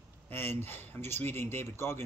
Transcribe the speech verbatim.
And I'm just reading David Goggins